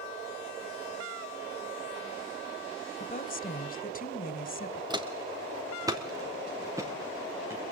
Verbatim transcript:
Backstage, the two ladies sip.